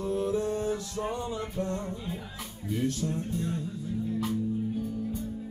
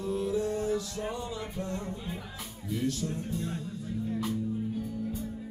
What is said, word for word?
What it's all about is something.